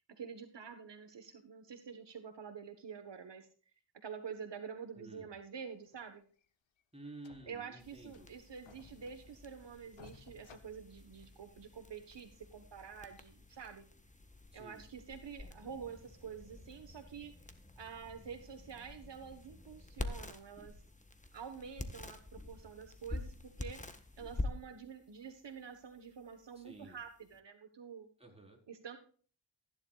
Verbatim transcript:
aquele ditado, né, não sei se não sei se a gente chegou a falar dele aqui agora, mas aquela coisa da grama do vizinho hum. mais verde, sabe? Hum, eu acho que isso, isso existe desde que o ser humano existe, essa coisa de, de, de competir, de se comparar, de, sabe? Sim. Eu acho que sempre rolou essas coisas assim, só que as redes sociais, elas impulsionam, elas aumentam a proporção das coisas, porque elas são uma disseminação de informação Sim. muito rápida, né? Muito uhum. instantânea.